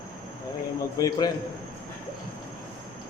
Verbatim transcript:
Okay, mag-boyfriend.